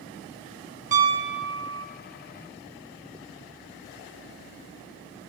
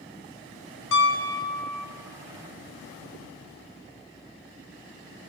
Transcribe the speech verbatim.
(no speech)